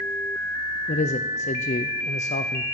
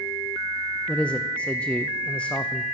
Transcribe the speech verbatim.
"What is it?" said Jude in a softened